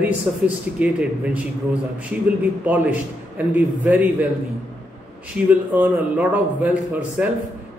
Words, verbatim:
very sophisticated when she grows up. She will be polished and be very wealthy. She will earn a lot of wealth herself